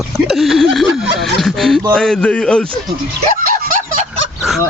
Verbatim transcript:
Ay, day, aus.